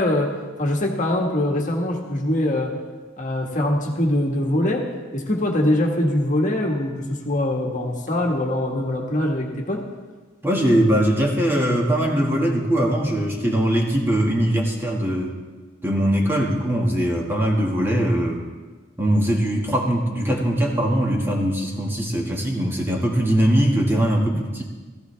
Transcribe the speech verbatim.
Euh, enfin, je sais que par exemple, récemment, je peux jouer, euh, à faire un petit peu de, de volley. Est-ce que toi, tu as déjà fait du volley, ou que ce soit euh, en salle ou alors même à la plage avec tes potes? Moi, j'ai bah, j'ai déjà fait euh, pas mal de volets. Du coup, avant, je- j'étais dans l'équipe euh, universitaire de, de mon école. Du coup, on faisait euh, pas mal de volets. euh, on faisait du trois contre- du quatre contre quatre, pardon, au lieu de faire du six contre six euh, classique. Donc, c'était un peu plus dynamique, le terrain est un peu plus petit.